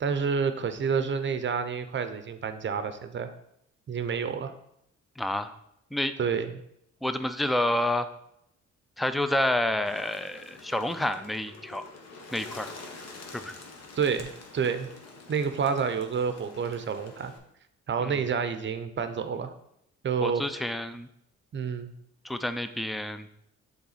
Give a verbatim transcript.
但是可惜的是那家捏筷子已经搬家了，现在已经没有了。啊，那对，我怎么记得它就在小龙坎那一条那一块，是不是？对对，那个 Plaza 有个火锅是小龙坎，然后那家已经搬走了。就我之前嗯住在那边